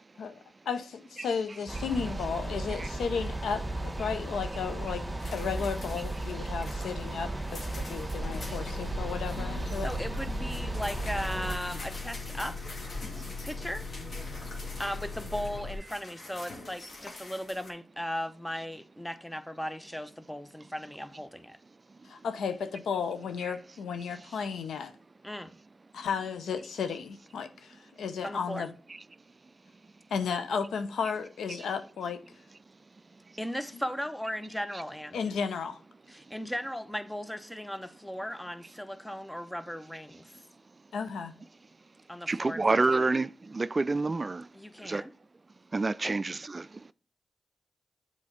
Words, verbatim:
Oh, so, so the singing bowl, is it sitting upright like a like a regular bowl you would have sitting up if you were doing it for soup or whatever? So it would be like um, a chest up pitcher uh, with the bowl in front of me. So it's like just a little bit of my of my neck and upper body shows the bowl's in front of me. I'm holding it. Okay, but the bowl when you're when you're playing it, mm. how is it sitting? Like, is it on the on floor. the and the open part is up like in this photo or in general, Anne? In general. In general, my bowls are sitting on the floor on silicone or rubber rings. Okay. On the Did floor. You put water or any liquid in them, or you can. That, and that changes the